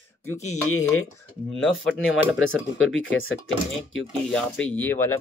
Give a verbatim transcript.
क्योंकि ये है न फटने वाला प्रेशर कुकर भी कह सकते हैं, क्योंकि यहाँ पे ये वाला